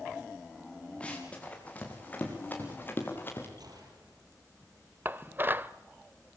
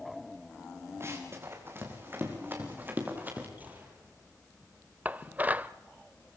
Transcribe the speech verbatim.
(no speech)